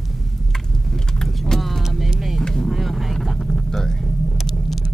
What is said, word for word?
哇，美美的，还有海港。对。